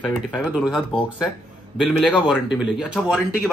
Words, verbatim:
Five eighty five है, दोनों के साथ बॉक्स है, बिल मिलेगा, वारंटी मिलेगी। अच्छा वारंटी की